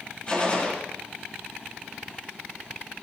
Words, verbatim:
(no speech)